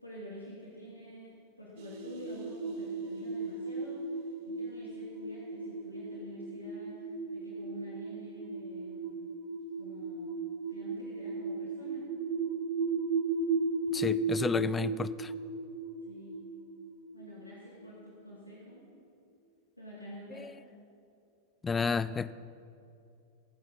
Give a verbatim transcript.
por el origen que tiene, por tu estudio, como que te admiro demasiado. ¿En qué universidad estudiaste? Si estudiaste en la universidad de que como una niña viene de, como, finalmente que te dan como persona. Sí, eso es lo que más importa. Sí. Bueno, gracias por tus consejos. Fue bacán hablar. Sí. De nada. eh,